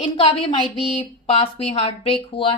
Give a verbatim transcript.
इनका भी might be पास में हार्ट ब्रेक हुआ